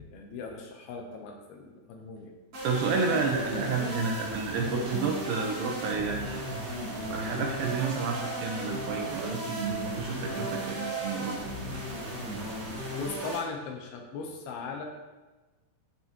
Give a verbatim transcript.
البيئة رشحها لك طبعا في الهانيمون. طب سؤالي بقى الأهم هنا البورتينات ظروفها إيه يعني؟ الحالات كان لي مثلا عشرة أيام من البايك ممكن تكلفتها كام؟ بص طبعا أنت مش هتبص على